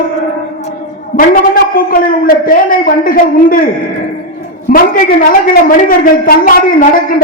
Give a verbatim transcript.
வண்ண வண்ண பூக்களில் உள்ள தேனை வண்டுகள் உண்டு. மங்கையின் அழகில மனிதர்கள் தள்ளாடி நடக்கின்ற